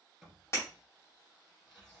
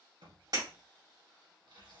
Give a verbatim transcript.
(no speech)